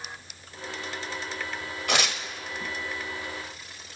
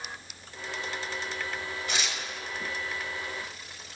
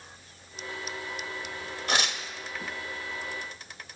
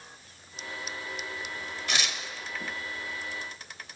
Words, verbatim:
(no speech)